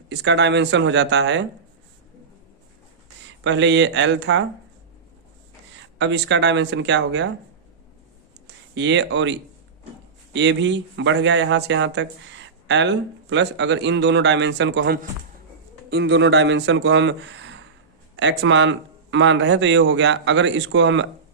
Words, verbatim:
इसका डायमेंशन हो जाता है, पहले ये एल था, अब इसका डायमेंशन क्या हो गया, ये और ये भी बढ़ गया यहाँ से यहाँ तक एल प्लस, अगर इन दोनों डायमेंशन को हम इन दोनों डायमेंशन को हम एक्स मान मान रहे हैं तो ये हो गया, अगर इसको हम